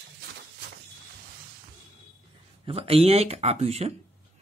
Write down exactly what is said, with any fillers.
હવે અહીંયા એક આપ્યું છે